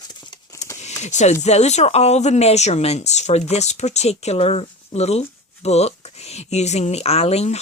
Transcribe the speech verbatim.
So those are all the measurements for this particular little book using the Eileen